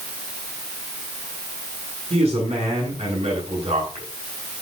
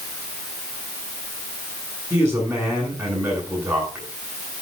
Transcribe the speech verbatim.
He is a man and a medical doctor.